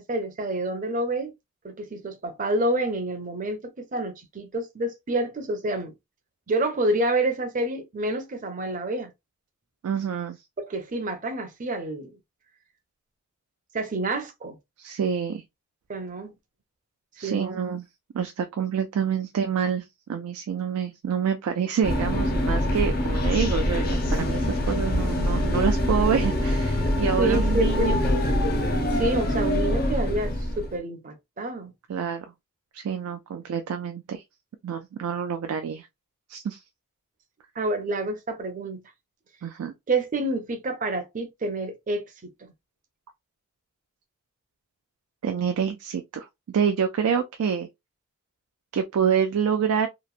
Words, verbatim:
serio, o sea, ¿de dónde lo ves? Porque si sus papás lo ven en el momento que están los chiquitos despiertos, o sea, yo no podría ver esa serie menos que Samuel la vea. Uh-huh. Porque sí, matan así al... O sea, sin asco. Sí. O sea, ¿no? Sí, sí no. no, está completamente mal. A mí sí no me, no me parece, digamos, más que, como le digo, o sea, para mí esas cosas no, no, no las puedo ver. Y ahora un niño... Sí, o sea, un niño quedaría súper impactado. Claro, sí, no, completamente. No, no lo lograría. A ver, le hago esta pregunta. Ajá. ¿Qué significa para ti tener éxito? Tener éxito. De, yo creo que, que poder lograr